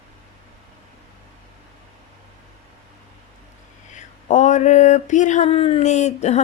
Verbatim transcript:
और फिर हमने हम